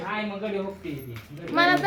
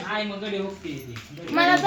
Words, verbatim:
आई मग गडी होती मला